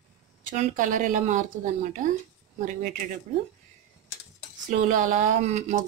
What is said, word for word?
చూడండి కలర్ ఎలా మారుతుంది అనమాట మరిగి పెట్టేటప్పుడు. స్లోలో అలా